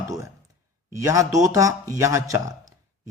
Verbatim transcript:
दो है, यहां दो था, यहां चार,